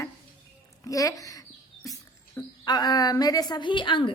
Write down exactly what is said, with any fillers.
ये आ, मेरे सभी अंग